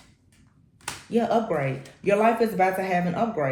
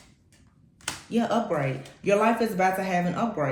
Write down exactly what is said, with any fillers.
Yeah, upgrade. Your life is about to have an upgrade.